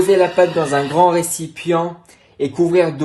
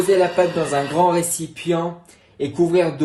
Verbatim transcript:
Poser la pâte dans un grand récipient et couvrir de